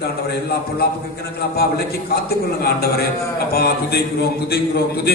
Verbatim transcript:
ஆண்டவரே எல்லா பொல்லாப்பு கிணங்களை அப்பா விலக்கி காத்துக்கொள்ளுங்க ஆண்டவரே. அப்பா துதிக்கிறோம் துதிக்கிறோம் துதி